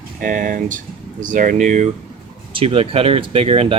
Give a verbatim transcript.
And this is our new tubular cutter. It's bigger in diameter.